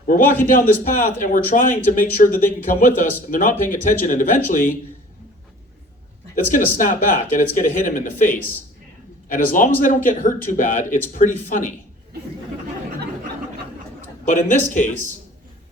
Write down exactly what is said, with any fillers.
We're walking down this path and we're trying to make sure that they can come with us, and they're not paying attention, and eventually it's going to snap back and it's going to hit them in the face. And as long as they don't get hurt too bad, it's pretty funny. But in this case,